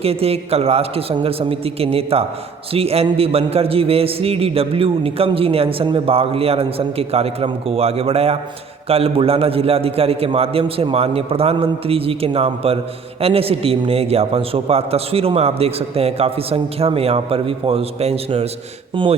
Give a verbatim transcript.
के थे। कल राष्ट्रीय संघर्ष समिति के नेता श्री एन बी बनकर जी व श्री डी डब्ल्यू निकम जी ने अनशन में भाग लिया और अनशन के कार्यक्रम को आगे बढ़ाया। कल बुल्ढाना जिलाधिकारी के माध्यम से माननीय प्रधानमंत्री जी के नाम पर एन एस सी टीम ने ज्ञापन सौंपा। तस्वीरों में आप देख सकते हैं काफ़ी संख्या में यहाँ पर भी पेंशनर्स मौजूद